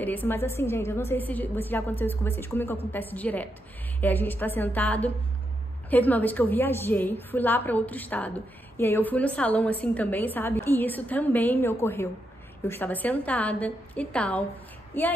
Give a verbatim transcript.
Mas assim, gente, eu não sei se você já aconteceu isso com vocês, comigo acontece direto. É, a gente tá sentado, teve uma vez que eu viajei, fui lá pra outro estado, e aí eu fui no salão assim também, sabe? E isso também me ocorreu. Eu estava sentada e tal, e aí